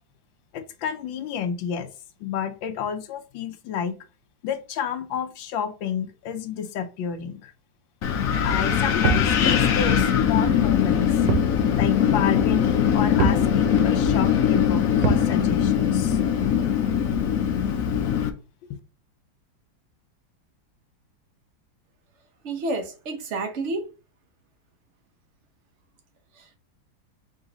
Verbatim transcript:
It's convenient, yes, but it also feels like the charm of shopping is disappearing. I sometimes miss those small moments, like bargaining or asking a shopkeeper for suggestions. Yes, exactly.